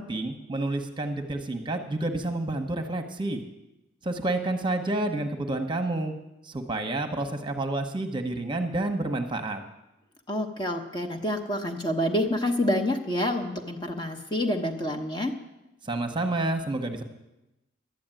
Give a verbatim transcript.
penting, menuliskan detail singkat juga bisa membantu refleksi. Sesuaikan saja dengan kebutuhan kamu, supaya proses evaluasi jadi ringan dan bermanfaat. Oke oke, nanti aku akan coba deh. Makasih banyak ya untuk informasi dan bantuannya. Sama-sama, semoga bisa